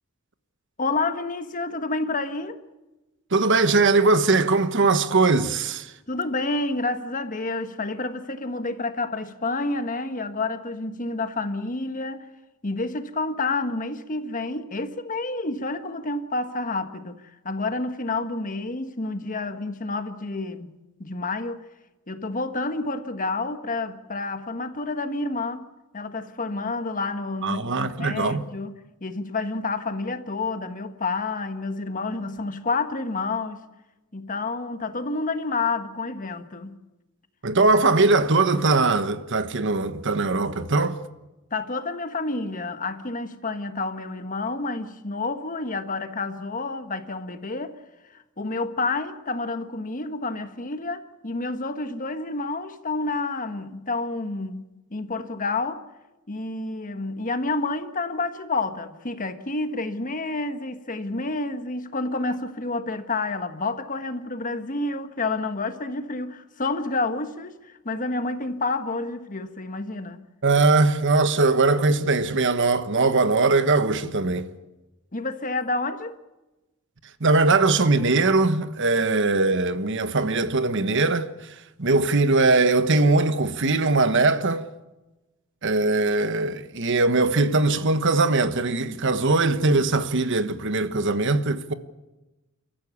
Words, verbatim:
Olá, Vinícius, tudo bem por aí? Tudo bem, Jane, e você? Como estão as coisas? Tudo bem, graças a Deus. Falei para você que eu mudei para cá, para Espanha, né? E agora estou juntinho da família. E deixa eu te contar, no mês que vem, esse mês, olha como o tempo passa rápido. Agora no final do mês, no dia vinte e nove de, de maio, eu estou voltando em Portugal para para a formatura da minha irmã. Ela está se formando lá no, no ensino Ah, que legal. médio. E a gente vai juntar a família toda, meu pai, meus irmãos, nós somos quatro irmãos. Então, tá todo mundo animado com o evento. Então a família toda tá, tá aqui no, tá na Europa, então? Tá toda a minha família. Aqui na Espanha tá o meu irmão mais novo e agora casou, vai ter um bebê. O meu pai tá morando comigo, com a minha filha, e meus outros dois irmãos estão na, estão em Portugal. E, e a minha mãe tá no bate-volta. Fica aqui três meses, seis meses. Quando começa o frio apertar, ela volta correndo para o Brasil, que ela não gosta de frio. Somos gaúchos, mas a minha mãe tem pavor de frio, você imagina? Ah, nossa, agora é coincidência, minha no- nova nora é gaúcha também. E você é da onde? Na verdade, eu sou mineiro, é, minha família é toda mineira. Meu filho é, eu tenho um único filho, uma neta, é, e o meu filho está no segundo casamento. Ele casou, ele teve essa filha do primeiro casamento e ficou